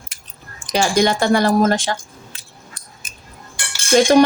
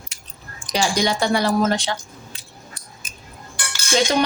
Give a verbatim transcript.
Kaya dilata na lang muna siya. So itong